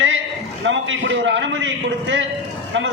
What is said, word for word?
நமக்கு இப்படி ஒரு அனுமதியை கொடுத்து நமது